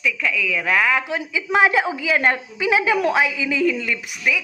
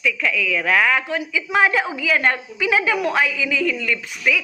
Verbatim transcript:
Lipstick ka era. Kung itmada og yan na, pinada mo ay inihin lipstick.